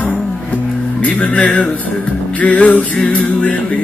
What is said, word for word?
Even if it kills you in the